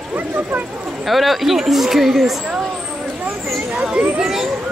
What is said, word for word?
Oh no, he, he's going, guys.